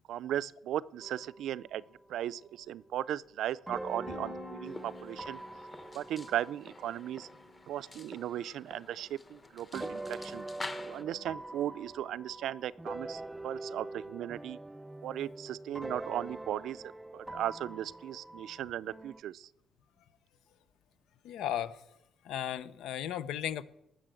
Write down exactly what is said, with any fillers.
commerce, both necessity and enterprise. Its importance lies not only on the feeding population, but in driving economies, fostering innovation, and the shaping global interaction. To understand food is to understand the economic pulse of the humanity, for it sustains not only bodies but also industries, nations, and the futures. Yeah, and uh, you know, building a